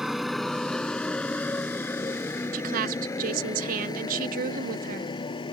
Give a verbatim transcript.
She clasped Jason's hand, and she drew him with her.